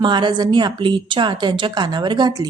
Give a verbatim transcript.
महाराजांनी आपली इच्छा त्यांच्या कानावर घातली.